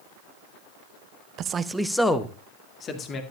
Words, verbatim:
Precisely so, said Smith.